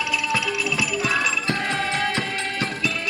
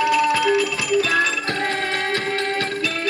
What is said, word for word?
(no speech)